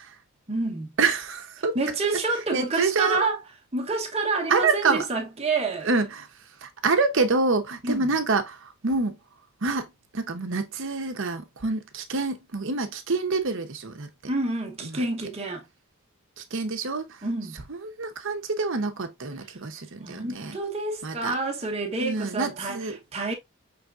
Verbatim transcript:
うん。熱中症って熱中症昔から昔からありあまるかも。せんでしたっけ？うん、あるけど、でもうん。なんか、もう、あ、なんかもう夏がこん危険もう今危険レベルでしょ、だって、うんうん、危険危今って。険。危険でしょ？うん。そんな感じではなかったような気がするんだよ本ね。当ですまだ。か？それ、うん、れいこさん、た夏体